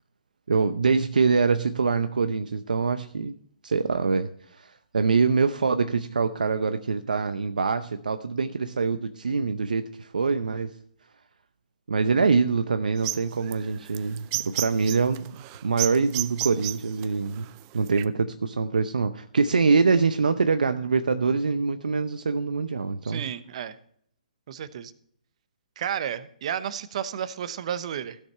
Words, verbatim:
Eu, desde que ele era titular no Corinthians, então eu acho que, sei lá, velho. É meio, meio foda criticar o cara agora que ele tá embaixo e tal. Tudo bem que ele saiu do time do jeito que foi, mas, mas ele é ídolo também, não tem como a gente. Eu, pra mim, ele é o maior ídolo do Corinthians e não tem muita discussão pra isso, não. Porque sem ele a gente não teria ganhado Libertadores e muito menos o segundo Mundial. Então... Sim, é, com certeza. Cara, e a nossa situação da seleção brasileira?